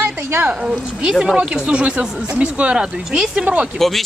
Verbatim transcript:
Я вісім років сужуся з міською радою. Вісім років.